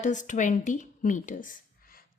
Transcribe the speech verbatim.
is twenty meters.